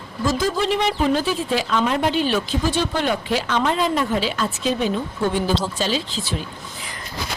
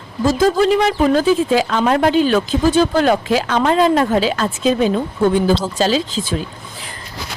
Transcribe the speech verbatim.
বুদ্ধ পূর্ণিমার পুণ্যতিথিতে আমার বাড়ির লক্ষ্মী পুজো উপলক্ষে আমার রান্নাঘরে আজকের মেনু গোবিন্দভোগ চালের খিচুড়ি।